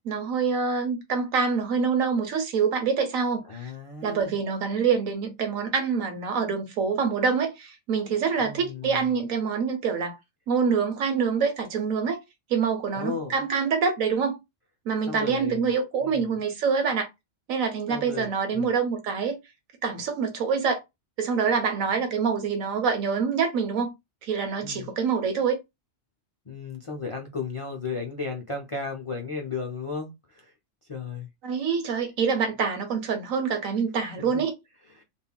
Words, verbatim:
Nó hơi, ơ, cam cam, nó hơi nâu nâu một chút xíu, bạn biết tại sao không? Là bởi À, vì nó gắn liền đến những cái món ăn mà nó ở đường phố vào mùa đông ấy. Mình thì rất là thích đi ăn ừm, những cái món như kiểu là ngô nướng, khoai nướng với cả trứng nướng ấy, thì màu của nó nó ồ, cam cam, đất đất đấy, đúng không? Mà mình xong toàn đi ăn với rồi người yêu cũ mình ừm, hồi ngày xưa ấy bạn ạ. Nên là thành ra xong bây giờ rồi nói đến mùa ừm, đông một cái ấy, cái cảm xúc nó trỗi dậy. Rồi xong đó là bạn nói là cái màu gì nó gợi nhớ nhất mình, đúng không? Thì là nó chỉ ừm, có cái màu đấy thôi ấy. ừm, xong rồi ăn cùng nhau dưới ánh đèn cam cam của ánh đèn đường, đúng không? Trời! Đấy, trời ơi, ý là bạn tả nó còn chuẩn hơn cả cái mình tả luôn ấy.